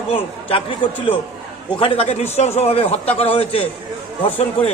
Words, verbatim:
চাকরি করছিল ওখানে তাকে নৃশংসভাবে হত্যা করা হয়েছে ধর্ষণ করে।